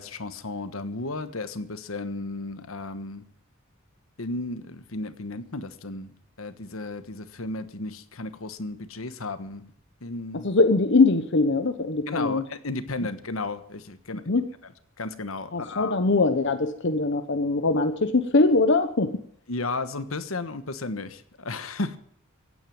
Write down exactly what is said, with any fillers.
Chanson d'amour, der ist so ein bisschen ähm, in, wie, ne- wie nennt man das denn? Äh, diese, diese Filme, die nicht keine großen Budgets haben. In, Also so Indie- Indie-Filme, oder? So genau, Independent. Independent, genau. Ich, gen- Mhm. Independent, ganz genau. Chanson Ähm, d'amour, ja, das klingt ja nach einem romantischen Film, oder? ja, so ein bisschen und ein bisschen nicht.